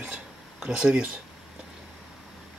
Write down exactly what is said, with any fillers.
Красавец.